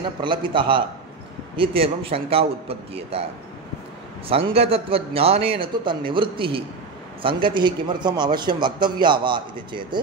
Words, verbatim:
प्रलपितः इत्येवं शंका उत्पद्येत। संगतत्वज्ञानेन तु तन्निवृत्तिः संगतिः किमर्थम् अवश्यं वक्तव्या वा इति चेत्